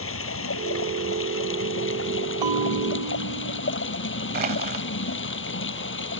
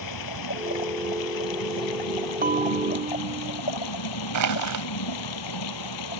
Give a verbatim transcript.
(no speech)